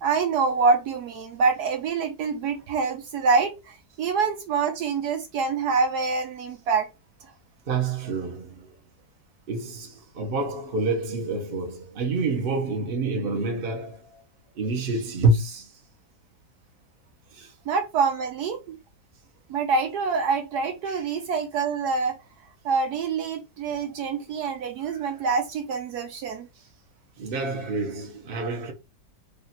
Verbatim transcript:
I know what you mean, but every little bit helps, right? Even small changes can have an impact. That's true. It's about collective effort. Are you involved in any environmental initiatives? Not formally, but I do. I try to recycle, uh, uh, relate gently, and reduce my plastic consumption. That's great. I have